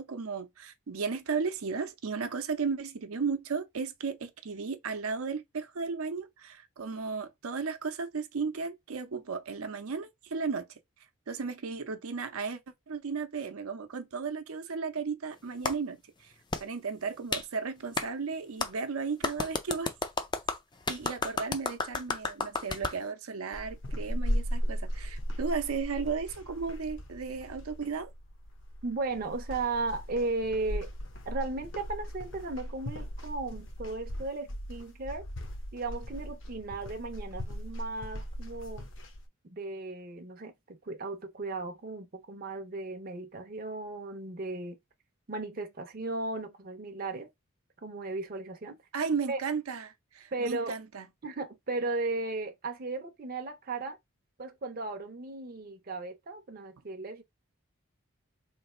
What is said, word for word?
como bien establecidas, y una cosa que me sirvió mucho es que escribí al lado del espejo del baño como todas las cosas de skincare que ocupo en la mañana y en la noche. Entonces me escribí rutina A M, rutina P M, como con todo lo que uso en la carita mañana y noche, para intentar como ser responsable y verlo ahí cada vez que voy. Y, y acordarme de echarme, no sé, bloqueador solar, crema y esas cosas. ¿Tú haces algo de eso como de, de autocuidado? Bueno, o sea, eh, realmente apenas estoy empezando con, el, con todo esto del skincare. Digamos que mi rutina de mañana son más como de, no sé, de cui- autocuidado, como un poco más de meditación, de manifestación o cosas similares, como de visualización. ¡Ay, me Pe- encanta! Me Pero, encanta. pero de así de rutina de la cara, pues cuando abro mi gaveta, bueno, aquí le